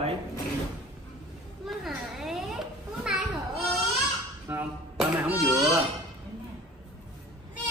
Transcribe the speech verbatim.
Đấy. Má Hải muốn bay thử không? Ba mẹ không vừa.